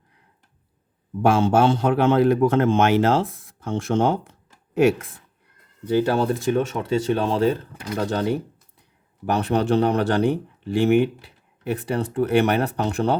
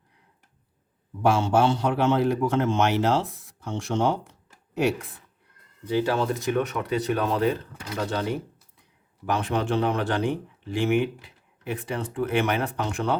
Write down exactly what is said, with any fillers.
বাম বাম হওয়ার কারণে আমরা লিখবো ওখানে মাইনাস ফাংশন অফ এক্স, যেটা আমাদের ছিল শর্তে ছিল আমাদের, আমরা জানি বাম সীমার জন্য আমরা জানি limit x tends to A minus function of